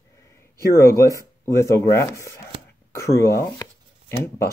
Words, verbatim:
Hieroglyph, Lithograph, Cruel, and Bust.